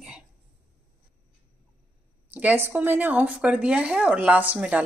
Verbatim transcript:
gas को मैंने of कर दिया है और लास्ट में डाल